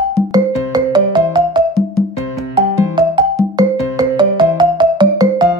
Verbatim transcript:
(no speech)